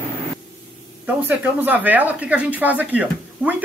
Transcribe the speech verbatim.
Então secamos a vela, o que, que a gente faz aqui? Ó? O